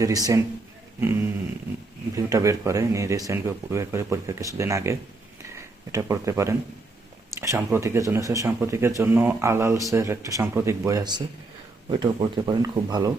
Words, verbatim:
Recent ভিউটা বের করে, নিয়ে রিসেন্ট ভিউ বের করে পরীক্ষা কিছুদিন আগে, এটা পড়তে পারেন। সাম্প্রতিকের জন্য সাম্প্রতিকের জন্য আলালসের একটা সাম্প্রতিক বই আছে, ওইটাও পড়তে পারেন, খুব ভালো।